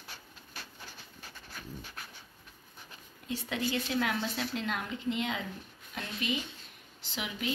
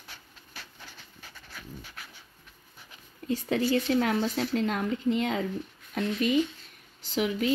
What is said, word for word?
इस तरीके से मेंबर्स ने अपने नाम लिखनी है। अनवी, सुरभि